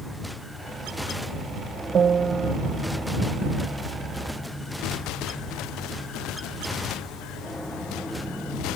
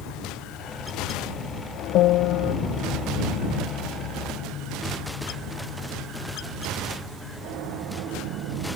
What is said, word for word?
(no speech)